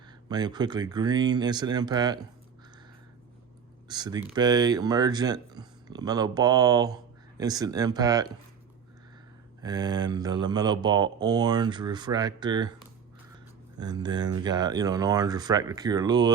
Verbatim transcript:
Manuel Quickley Green, instant impact. Saddiq Bey, emergent. LaMelo Ball, instant impact. And the LaMelo Ball orange refractor. And then we got, you know, an orange refractor Kira Lewis.